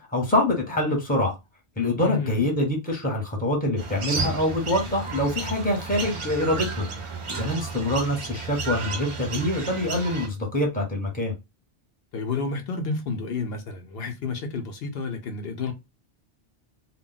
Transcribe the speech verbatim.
أو صعب تتحل بسرعة. الإدارة اهم. الجيدة دي بتشرح الخطوات اللي بتعملها أو بتوضح لو في حاجة خارج إرادتهم. كمان استمرار نفس الشكوى من غير تغيير ده بيقلل المصداقية بتاعة المكان. طيب ولو محتار بين فندقين مثلًا، واحد فيه مشاكل بسيطة لكن الإدارة